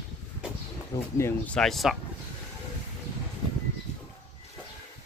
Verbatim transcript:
รูปเนียงสายสะ